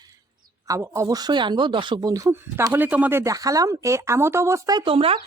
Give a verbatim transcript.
অবশ্যই আনবো দর্শক বন্ধু। তাহলে তোমাদের দেখালাম এ এমত অবস্থায় তোমরা